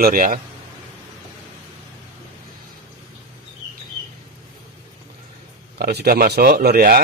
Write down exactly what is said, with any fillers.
telur ya. Kalau sudah masuk lor ya,